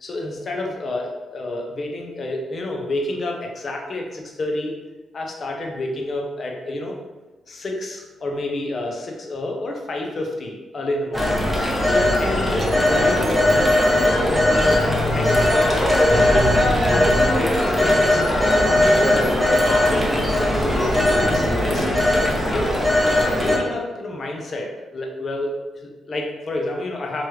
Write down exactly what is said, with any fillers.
So instead of uh, uh, waiting, uh, you know, waking up exactly at six thirty, I've started waking up at, you know, six or maybe uh, six uh, or five fifty early in the morning. So that I can just avoid waking up at six thirty and wake up early and you know just before uh, waking. So this this uh, waking up, you know, mindset. Like, well, like for example, you know, I have